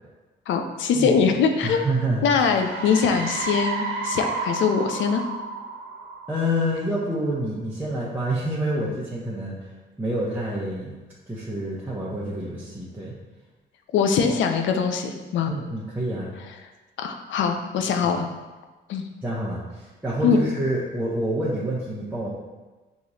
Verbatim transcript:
好，谢谢你。那你想先想还是我先呢？呃，要不你你先来吧，因为我之前可能没有太就是太玩过这个游戏。对。我先想一个东西嗯，吗？你可以啊。啊，好，我想好了。嗯这样好吗？然后就嗯，是我我问你问题，你帮我